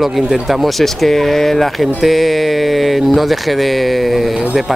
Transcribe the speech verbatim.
Lo que intentamos es que la gente no deje de, de